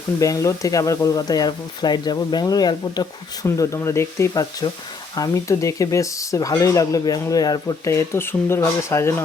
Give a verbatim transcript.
এখন ব্যাঙ্গালোর থেকে আবার কলকাতা এয়ারপোর্ট ফ্লাইট যাব। ব্যাঙ্গালোর এয়ারপোর্টটা খুব সুন্দর, তোমরা দেখতেই পাচ্ছ। আমি তো দেখে বেশ ভালোই লাগলো ব্যাঙ্গালোর এয়ারপোর্টটা, এত সুন্দরভাবে সাজানো